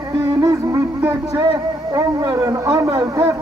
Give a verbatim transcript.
ettiğiniz müddetçe onların amel